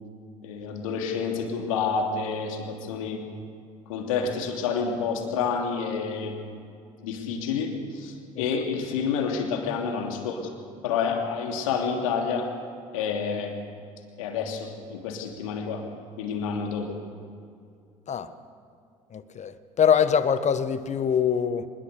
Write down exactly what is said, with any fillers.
eh, adolescenze turbate, situazioni, contesti sociali un po' strani e difficili, e il film è uscito a Cannes l'anno scorso, però è in sala in Italia è, è adesso, in queste settimane qua, quindi un anno dopo. Ah, ok. Però è già qualcosa di più